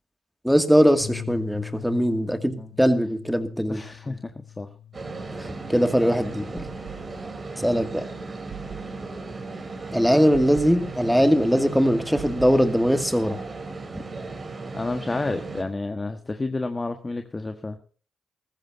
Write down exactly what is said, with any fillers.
ناقص دولة بس مش مهم، يعني مش مهتمين، ده أكيد كلب من الكلاب التانيين. صح. كده فرق واحد ليك. أسألك بقى. العالم الذي العالم الذي قام باكتشاف الدورة الدموية الصغرى. انا مش عارف يعني، انا هستفيد إيه لما اعرف مين اللي اكتشفها؟